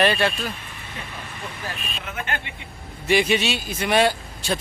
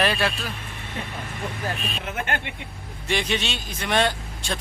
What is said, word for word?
tractor देखिए जी, इसमें